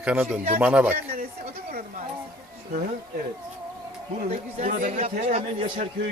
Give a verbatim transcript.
Kanadın dumana bak. Neresi? O da mı oranın mahallesi? Hı hı, evet. Burada, burada da hemen Yaşar Köyü